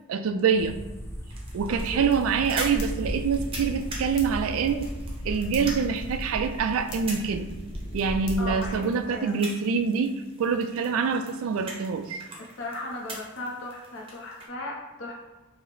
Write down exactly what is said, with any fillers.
طبيه وكانت حلوه معايا قوي، بس لقيت ناس كتير بتتكلم على ان الجلد محتاج حاجات ارق من كده، يعني الصابونه بتاعت الجليسرين دي كله بيتكلم عنها بس لسه ما جربتهاش. الصراحه انا جربتها تحفه تحفه تحفه.